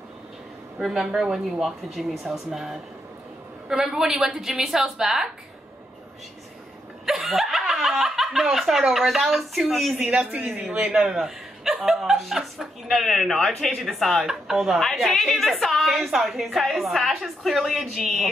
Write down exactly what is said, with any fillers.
Remember when you walked to Jimmy's house mad? Remember when you went to Jimmy's house back? Wow! No, start over. That was too easy. That's too easy. Wait, no, no, no. Um, She's fucking, no, no, no, no. I'm changing the song. Hold on. I'm yeah, changing change the, the song. Change the song. Because Tasha's clearly a G.